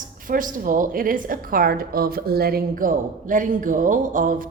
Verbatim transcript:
First of all, it is a card of letting go, letting go of